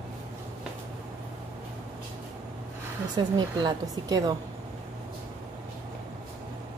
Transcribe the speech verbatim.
Ese es mi plato, así quedó.